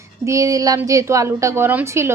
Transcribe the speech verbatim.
দিয়ে দিলাম, যেহেতু আলুটা গরম ছিল